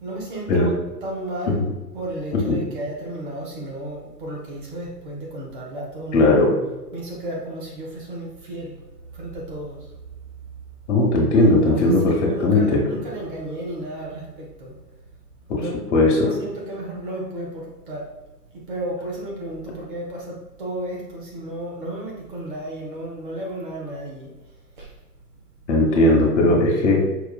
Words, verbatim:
No me siento Pero, tan mal ujú, por el hecho de ujú, que haya terminado, sino por lo que hizo después de contarle a todo el mundo. claro, Me hizo quedar como si yo fuese un infiel frente a todos. no, te entiendo, te No fue entiendo así, nunca, perfectamente, nunca la engañé ni nada al respecto. por Pero supuesto. siento que mejor no me pude portar. Y pero por eso me pregunto por qué me pasa todo esto si no, no me metí con nadie, no, no le hago nada a nadie. Entiendo, pero es que